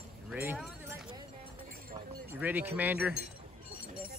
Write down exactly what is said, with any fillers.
You ready? You ready, Commander? Yes.